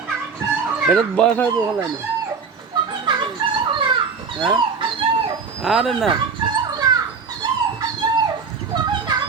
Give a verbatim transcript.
এটাত বয়স হয় বহলাই না হ্যাঁ আরে না